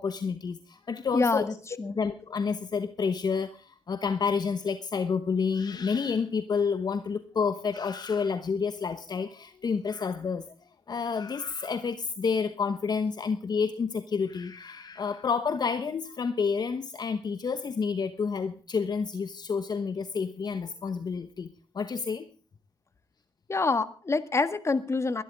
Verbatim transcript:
opportunities, but it also Yeah, that's exposes true. them to unnecessary pressure, uh, comparisons like cyberbullying. Many young people want to look perfect or show a luxurious lifestyle to impress others. Uh, this affects their confidence and creates insecurity. Uh, proper guidance from parents and teachers is needed to help children use social media safely and responsibility. What you say? Yeah, like as a conclusion,